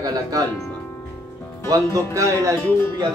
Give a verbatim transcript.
La calma. Cuando cae la lluvia